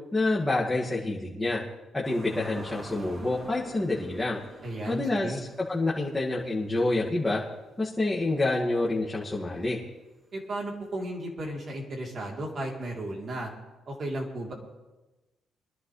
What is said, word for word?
na bagay sa hilig niya at imbitahan siyang sumubok kahit sandali lang. Ayan, Madalas, sige. kapag nakita niyang enjoy ang iba, mas naiengganyo rin siyang sumali. Eh, paano po kung hindi pa rin siya interesado kahit may role na? Okay lang po ba